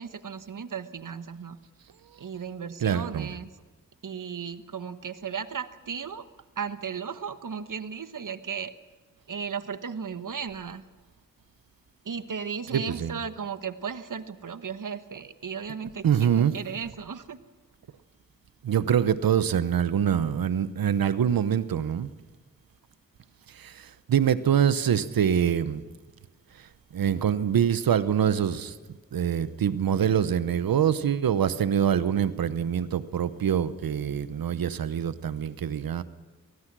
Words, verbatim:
ese conocimiento de finanzas, ¿no? Y de inversiones, claro. Y como que se ve atractivo ante el ojo, como quien dice, ya que eh, la oferta es muy buena. Y te dice sí, pues, eso sí. Como que puedes ser tu propio jefe. Y obviamente, ¿quién uh-huh. quiere eso? Yo creo que todos en, alguna, en, en algún momento, ¿no? Dime, ¿tú has este, eh, visto alguno de esos eh, tip, modelos de negocio o has tenido algún emprendimiento propio que no haya salido tan bien que diga,